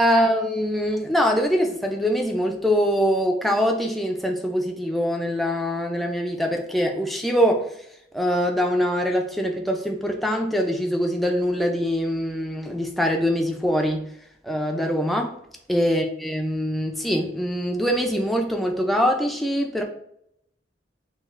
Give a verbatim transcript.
Ehm, no, devo dire sono stati due mesi molto caotici in senso positivo nella, nella mia vita perché uscivo eh, da una relazione piuttosto importante, ho deciso così dal nulla di, mm, di stare due mesi fuori eh, da Roma. E, ehm, sì, mm, due mesi molto molto caotici, però